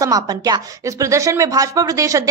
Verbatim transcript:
समापन किया। इस प्रदर्शन में भाजपा प्रदेश